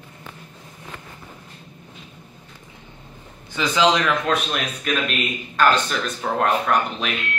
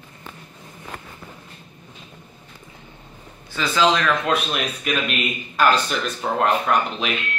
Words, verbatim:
So the cell leader, unfortunately, is going to be out of service for a while, probably.